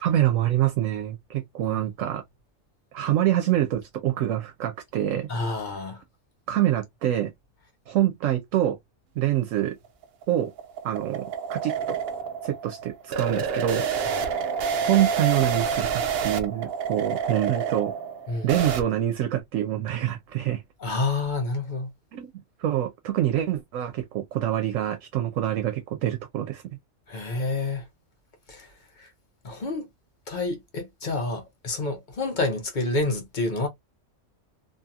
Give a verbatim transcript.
カメラもありますね。結構なんか、ハマり始めるとちょっと奥が深くて、あカメラって本体とレンズを、あの、カチッとセットして使うんですけど、本体を何にするかっていうこう問題と、あ、うん。レンズを何にするかっていう問題があって、ああ、なるほど。そう、特にレンズは結構こだわりが、人のこだわりが結構出るところですね。へえ。本体、え、じゃあ、その本体につけるレンズっていうのは